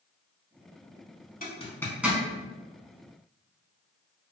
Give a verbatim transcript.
(no speech)